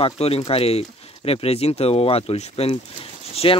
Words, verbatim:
factori în care reprezintă ouatul și pentru cel